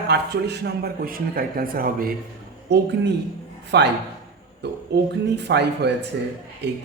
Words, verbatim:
আটচল্লিশ নম্বর কোয়েশ্চেনের correct answer হবে অগ্নি five. তো অগ্নি ফাইভ হয়েছে এই